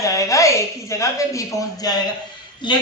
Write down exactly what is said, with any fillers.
जाएगा, एक ही जगह पे भी पहुंच जाएगा।